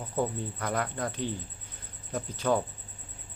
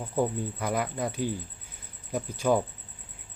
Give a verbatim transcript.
ก็มีภาระหน้าที่รับผิดชอบ